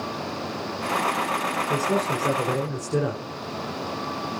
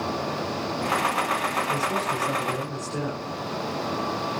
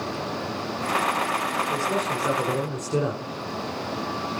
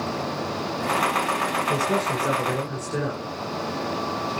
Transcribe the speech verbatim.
Especially stuff that they don't stood up.